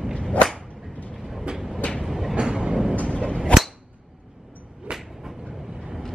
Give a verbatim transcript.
(no speech)